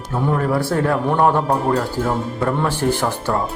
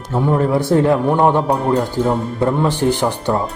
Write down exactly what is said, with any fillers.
நம்மளுடைய வரிசையில் மூணாவதாக பார்க்கக்கூடிய அஸ்திரம் பிரம்மஸ்ரீ சாஸ்திரா.